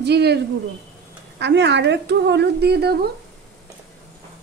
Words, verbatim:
জিরের গুঁড়ো, আমি আরো একটু হলুদ দিয়ে দেবো।